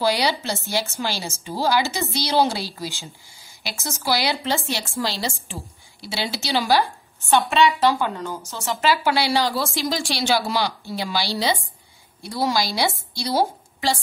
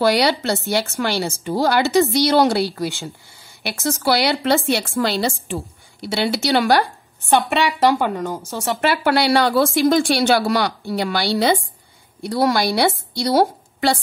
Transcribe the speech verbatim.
square plus x minus two. அடுத்து zeroங்கிற equation. x square plus x minus two. இது ரெண்டுத்தையும் நம்ம subtract தான் பண்ணணும். So subtract பண்ணா என்ன ஆகும்? Symbol change ஆகுமா? இங்க minus, இதுவும் minus, இதுவும் plus